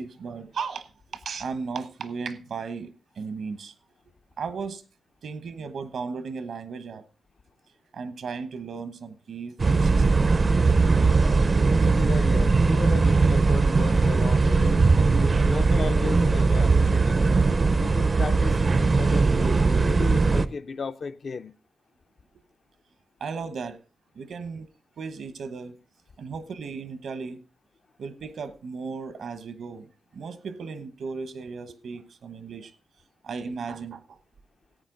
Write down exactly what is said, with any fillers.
But I'm not fluent by any means. I was thinking about downloading a language app and trying to learn some key phrases every day. Yeah, yeah. Even a little effort goes a long way. Local always like appreciated. Practice makes perfect. Maybe make a bit of a game. I love that. We can quiz each other, and hopefully in Italy, we'll pick up more as we go. Most people in tourist areas speak some English, I imagine.